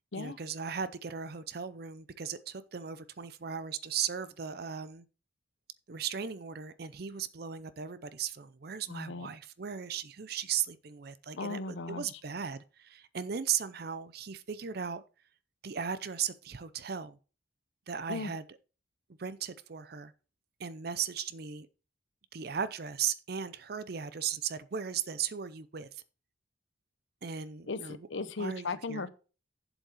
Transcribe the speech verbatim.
you know, Yeah. 'cause I had to get her a hotel room because it took them over twenty-four hours to serve the, um, the restraining order, and he was blowing up everybody's phone. "Where's Oh, my man. wife? Where is she? Who's she sleeping with?" Like, and Oh it my wa it was gosh. bad, and then somehow he figured out the address of the hotel that I Mm. had rented for her and messaged me the address and her the address and said, "Where is this? Who are you with?" And Is or, "Wh is why he are you tracking here?" her